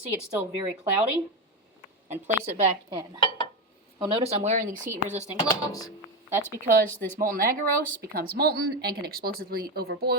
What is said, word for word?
See, it's still very cloudy, and place it back in. You'll notice I'm wearing these heat-resistant gloves. That's because this molten agarose becomes molten and can explosively overboil.